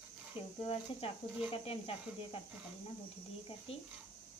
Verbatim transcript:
কেউ কেউ আছে চাকু দিয়ে কাটে, আমি চাকু দিয়ে কাটতে পারি না, বটি দিয়ে কাটি।